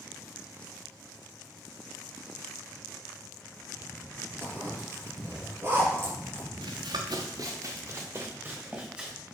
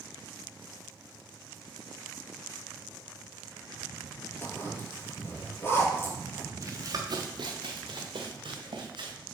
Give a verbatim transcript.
(no speech)